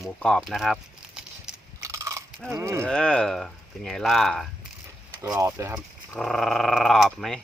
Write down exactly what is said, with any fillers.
หมูกรอบนะครับเออเป็นไงล่ะกรอบเลยครับกรอบไหม